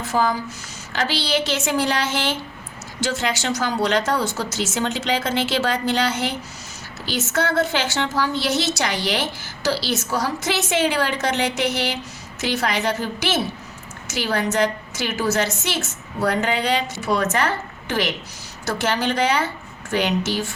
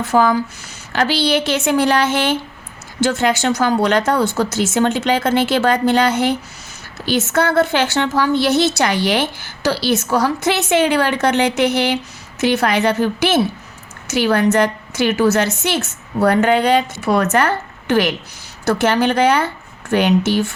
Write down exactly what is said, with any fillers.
Form. अभी ये कैसे मिला है, जो फ्रैक्शनल फॉर्म बोला था उसको थ्री से मल्टीप्लाई करने के बाद मिला है। तो इसका अगर फ्रैक्शनल फॉर्म यही चाहिए तो इसको हम थ्री से डिवाइड कर लेते हैं। थ्री फाइव ज़ा फिफ्टीन, थ्री वन ज़ा थ्री टू ज़ा सिक्स, वन रह गया, फोर ज़ा ट्वेल्व। तो क्या मिल गया, ट्वेंटी